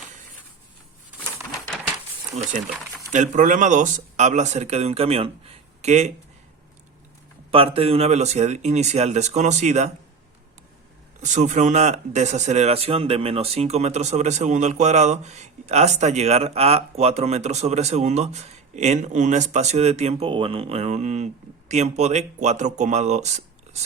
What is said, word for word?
Lo siento. El problema dos habla acerca de un camión que parte de una velocidad inicial desconocida, sufre una desaceleración de menos cinco metros sobre segundo al cuadrado hasta llegar a cuatro metros sobre segundo en un espacio de tiempo o en un, en un tiempo de cuatro coma dos